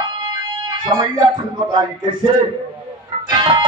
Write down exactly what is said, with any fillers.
समैया ठंगोताई कैसे